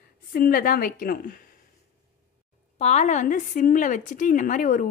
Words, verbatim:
சிம்மில் தான் வைக்கணும். பாலை வந்து சிம்மில் வச்சுட்டு இந்த மாதிரி ஒரு